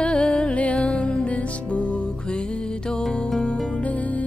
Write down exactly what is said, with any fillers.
亮的不会抖了。